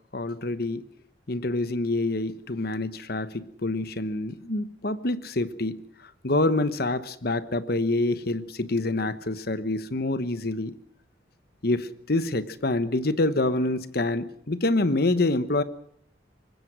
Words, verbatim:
already introducing A I to manage traffic pollution and public safety. Government's apps backed up by A I help citizen access service more easily. If this expands, digital governance can become a major employment